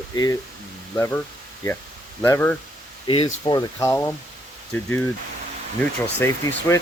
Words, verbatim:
it lever, yeah, lever is for the column to do neutral safety switch.